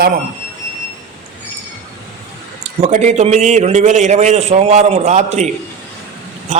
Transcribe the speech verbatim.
నామం ఒకటి తొమ్మిది రెండు వేల ఇరవై ఐదు సోమవారం రాత్రి